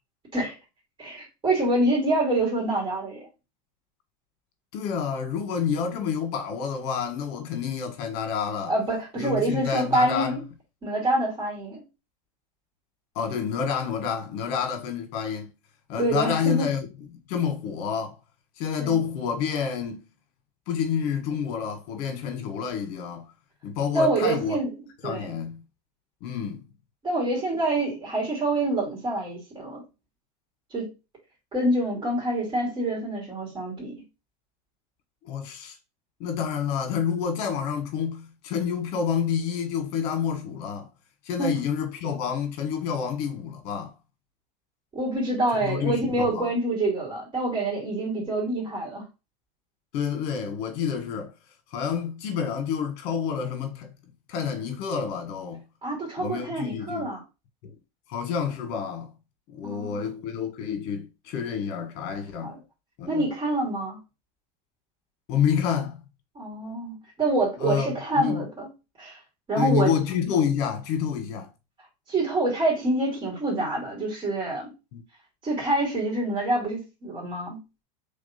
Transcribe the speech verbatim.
对，为什么你是第二个就说娜扎的人？对啊，如果你要这么有把握的话，那我肯定要猜哪吒呃，了。不，不是我的意思，因为现在是哪吒，发音，哪吒的发音。哦，对，哪吒哪吒哪吒的分发音，呃，对对，哪吒现在这么火，现在都火遍，不仅仅是中国了，火遍全球了已经。你包括但我觉得泰国现对，上演，嗯，但我觉得现在还是稍微冷下来一些了，就跟这种刚开始三四月份的时候相比。我是，那当然了，他如果再往上冲，全球票房第一就非他莫属了。现在已经是票房全球票房第五了吧？我不知道哎，我已全球历史经没有关票房。注这个了，但我感觉已经比较厉害了。对对对，我记得是，好像基本上就是超过了什么泰泰坦尼克了吧？都，啊，都超我没有过泰坦尼具体去，克了。好像是吧？我我哦，回头可以去确认一下儿查一下儿好的，那你嗯，看了吗？我没看，哦，但我我是呃，你看了的，然后对你给我我剧透一下，剧透一下。剧透，它的情节挺复杂的，就是最开始就是哪吒不是死了吗？